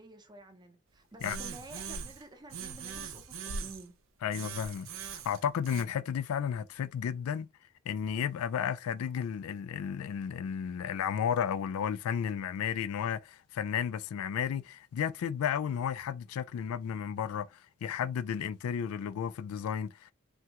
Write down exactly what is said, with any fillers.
شويه شويه عننا، بس في يعني النهايه احنا بندرس احنا الاثنين بندرس اسس تصميم. ايوه فاهم. اعتقد ان الحته دي فعلا هتفيد جدا، ان يبقى بقى خريج ال ال ال ال ال العماره او اللي هو الفن المعماري، ان هو فنان بس معماري. دي هتفيد بقى قوي ان هو يحدد شكل المبنى من بره، يحدد الانتريور اللي جوه في الديزاين.